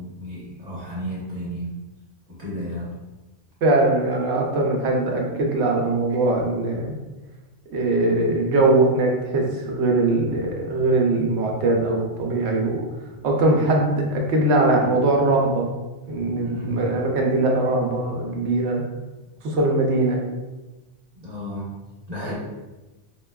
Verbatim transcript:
فعلا يعني أكتر من حد أكد لي على موضوع إن إيه، جو هناك تحس غير ال- غير المعتاد أو الطبيعي. وأكتر من حد أكد لي على موضوع الرهبة، إن الأماكن دي لها رهبة كبيرة، خصوصا المدينة. اه، ده حقيقي.